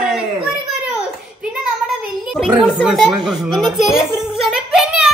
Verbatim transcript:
പിന്നെ നമ്മുടെ വലിയ പിന്നെ ചെറിയ